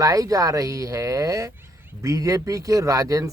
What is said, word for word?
लाई जा रही है बीजेपी के राजेंद्र